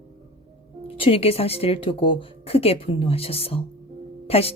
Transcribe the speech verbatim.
주님께서 당신들을 두고 크게 분노하셔서 당신